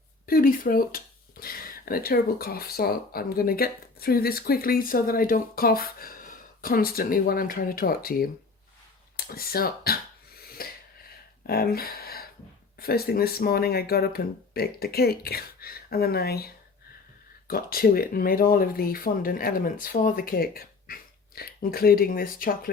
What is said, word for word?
poody throat and a terrible cough, so I'm going to get through this quickly so that I don't cough constantly while I'm trying to talk to you. So, um, first thing this morning I got up and baked the cake, and then I got to it and made all of the fondant elements for the cake, including this chocolate